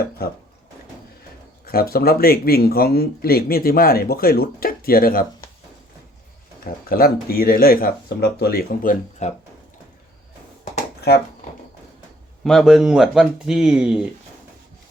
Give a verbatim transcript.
ครับครับสำหรับเลขวิ่งของเลขมีติมาเนี่ยบ่เคยหลุดจักเทียเลยครับครับการันตีได้เลยครับสำหรับตัวเลขของเพิ่นครับครับมาเบิ่งงวดวันที่